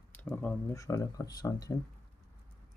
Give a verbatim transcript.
Bakalım bir şöyle kaç santim.